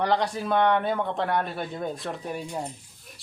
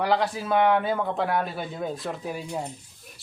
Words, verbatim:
Malakas din man, ano yung makapanalo ka, Joel. Sorte rin yan.